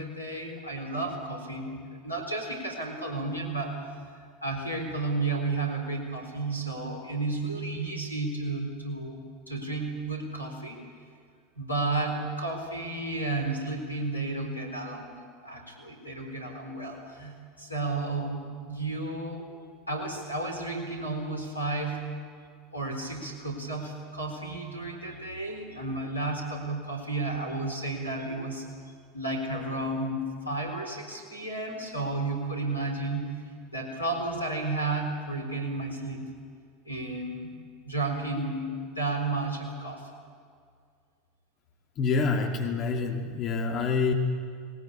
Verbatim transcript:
Day. I love coffee, not just because I'm Colombian, but uh, here in Colombia we have a great coffee, so it is really easy to to to drink good coffee. But coffee and sleeping they don't get along. Actually, they don't get along well. So you, I was I was drinking almost five or six cups of coffee during the day, and my last cup of coffee, I, I would say that it was like around five or six p m. So you could imagine the problems that I had for getting my sleep in drinking that much of coffee. Yeah, I can imagine. Yeah, I